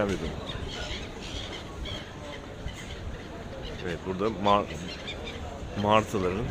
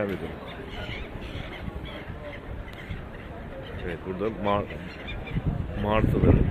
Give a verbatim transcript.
Devam edelim. Evet, burada mar martıların